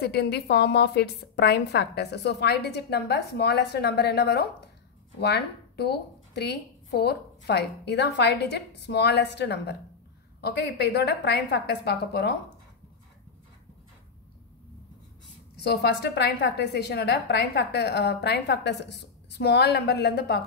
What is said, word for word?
it in the form of its prime factors. So five digit number, smallest number enna varum one, two, three, four, five. This is five digit smallest number. Okay, இப்போ இதோட prime factors பார்க்க போறோம். So first prime factorization oda prime factor uh, prime factors small number ல இருந்து